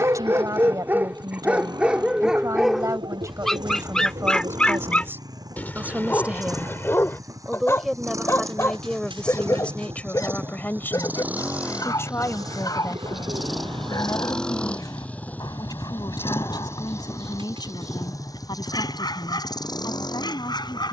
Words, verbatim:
Gladly appeared from the door, and crying aloud when she got away from her father's presence. As for Mister Hale, although he had never had an idea of the serious nature of their apprehensions, he triumphed over their fear, with an evident belief which proved how much his glimpse of the nature of them had affected him. As a very nice people